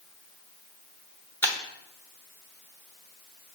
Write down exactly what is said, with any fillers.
(no speech)